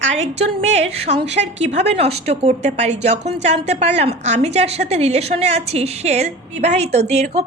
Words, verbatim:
আরেকজন মেয়ের সংসার কিভাবে নষ্ট করতে পারি যখন জানতে পারলাম আমি যার সাথে রিলেশনে আছি সে বিবাহিত, দীর্ঘ